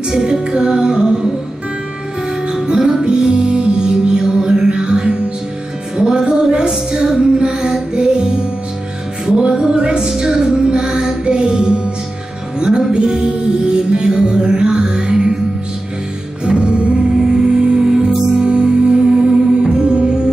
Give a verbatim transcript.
Typical, I wanna be in your arms for the rest of my days, for the rest of my days. I wanna be in your arms. Ooh.